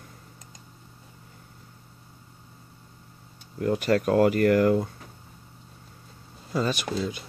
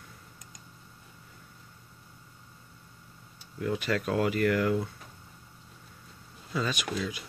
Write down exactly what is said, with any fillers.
Realtek Audio. Oh, that's weird.